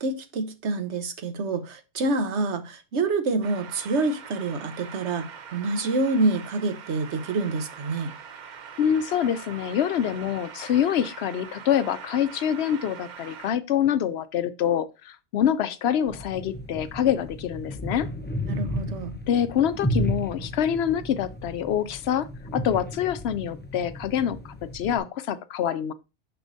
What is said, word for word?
できてきたんですけど、じゃあ、夜でも強い光を当てたら、同じように影ってできるんですかね？うん、そうですね。夜でも強い光、例えば懐中電灯だったり街灯などを当てると、物が光を遮って影ができるんですね。なるほど。で、この時も光の向きだったり大きさ、あとは強さによって影の形や濃さが変わります。